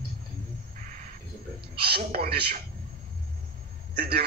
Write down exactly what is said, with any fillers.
Sous condition. Il